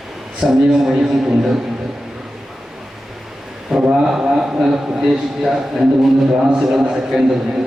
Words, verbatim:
സമയം വൈകിട്ടുണ്ട്. പ്രഭാ ഉദ്ദേശിച്ച രണ്ട് മൂന്ന് ക്ലാസ്സുകൾ നടക്കേണ്ടതുണ്ട്.